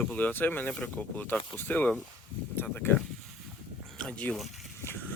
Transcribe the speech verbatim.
були, а цей ми не прикопали. Так, пустили, це таке діло.